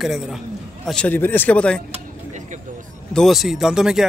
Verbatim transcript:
करें ज़रा। अच्छा जी, फिर इसके बताएं। इसके दो अस्सी। दो अस्सी। दांतों में क्या